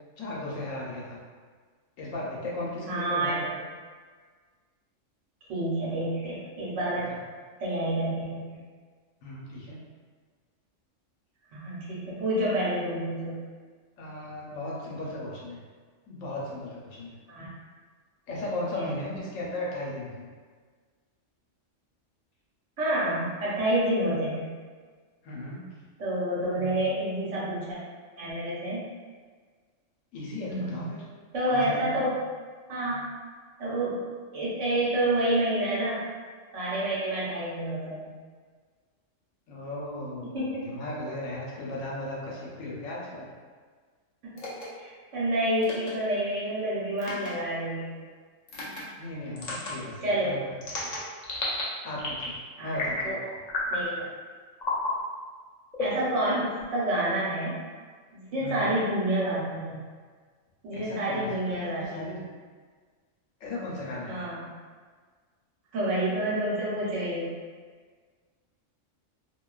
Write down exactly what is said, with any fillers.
चार दो से हरा दिया था। इस बार देखते हैं कौन किस कितने हाँ, बड़ा। ठीक है, देखते हैं इस बार। ठीक है। तैयारी करके देखते हैं। हम्म ठीक है। हाँ ठीक है, पूछो, पहले तुम पूछो। आ, बहुत सिंपल सा क्वेश्चन है। बहुत सिंपल सा क्वेश्चन है। हाँ, ऐसा कौन सा महीना है जिसके अंदर अट्ठाईस दिन होते हैं? हाँ अट्ठाईस दिन होते हैं। हम्म। तो तुमने इजी सा पूछा है मेरे से। इजी है तो बताओ फिर। तो कौन सा है? ऐसा तो, हाँ, तो इस ये तो वही महीना है ना, सारे महीने में अट्ठाईस दिन होते हैं। ओ, दिमाग लग रहा है आजकल, बादाम बादाम का शेक पी रहे हो क्या आजकल? नहीं, पी तो नहीं रही हूँ, लग दिमाग लगा रही हूँ। नहीं नहीं यार, सही है सही है, चलो। दिमाग लगाओ। आप पूछो। मैं हाँ बताता तो मेरी बात, ऐसा कौन सा गाना है जिसे हूँ। हम्म। सारी दुनिया गाती है, जिसे ऐसा सारी कौन सा गाना दुनिया है जो गाती सारी है? दुनिया, ऐसा कौन सा गाना है? हाँ, वही तो मैं तुमसे पूछ रही हूँ।